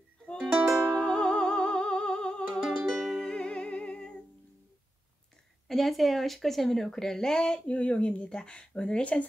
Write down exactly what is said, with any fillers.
안녕하세요. 쉽고 재미있는 우쿨렐레 유용입니다. 오늘 찬송